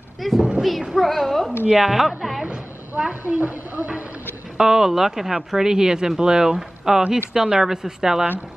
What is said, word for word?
this B-row. Yeah. And then last thing is over. Oh, look at how pretty he is in blue. Oh, he's still nervous, Estella.